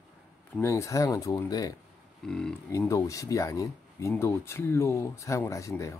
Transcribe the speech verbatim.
분명히 사양은 좋은데 음, 윈도우 십이 아닌 윈도우 칠로 사용을 하신대요.